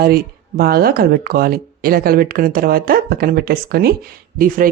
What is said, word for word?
అది బాగా కలబెట్టుకోవాలి. ఇలా కలబెట్టుకున్న తర్వాత పక్కన పెట్టేసుకొని డీప్ ఫ్రై